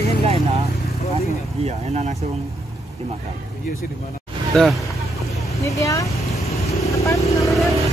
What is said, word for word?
Nggak enak, langsung, iya enak langsung dimakan. Iya sih di mana? Tuh. Ini dia apa namanya?